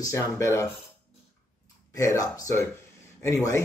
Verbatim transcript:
sound better paired up. So anyway,